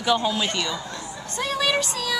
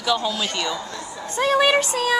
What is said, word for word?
Go home with you. See you later, Sam.